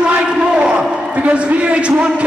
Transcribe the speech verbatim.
Like more, because V H one